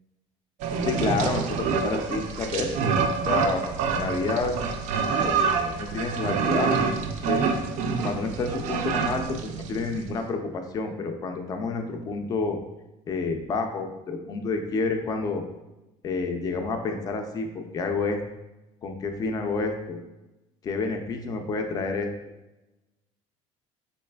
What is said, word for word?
Sí, claro, nosotros celebrar así, fíjate, la Navidad no tiene sus actividades. Cuando uno está en su punto más alto, pues no tiene ninguna preocupación, pero cuando estamos en nuestro punto eh, bajo, nuestro punto de quiebre, es cuando eh, llegamos a pensar así, ¿por qué hago esto? ¿Con qué fin hago esto? ¿Qué beneficio me puede traer esto?